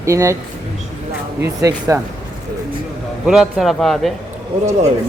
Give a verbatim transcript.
İnek yüz seksen. Evet. Burası taraf abi. Oralı abi.